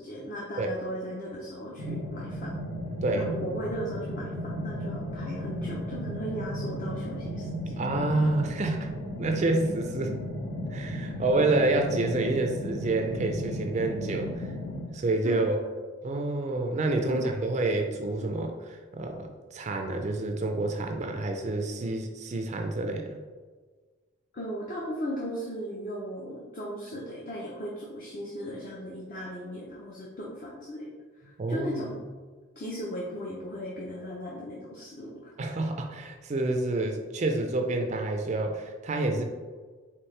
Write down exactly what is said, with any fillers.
间，那大家对都会在这个时候去买饭。那对我会这个时候去买饭，那就要排很久，就可能会压缩到休息时间。啊，那确实是。我为了要节省一些时间，可以休息更久，所以就对，哦，那你通常都会煮什么呃餐呢？就是中国餐吗？还是西西餐之类的？呃，我大部分都是用中式的欸，但也会煮西式的，像是意大利面啊，或是炖饭之类的，就那种哦，即使微波也不会变得烂烂的那种食物。是是是，确实做便当还需要，它也是